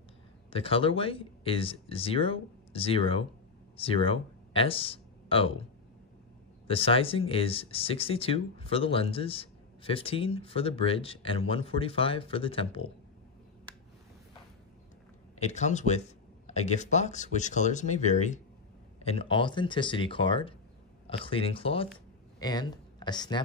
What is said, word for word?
The colorway is zero zero zero S O. The sizing is sixty-two for the lenses, fifteen for the bridge, and one forty-five for the temple. It comes with a gift box, which colors may vary, an authenticity card, a cleaning cloth, and a snap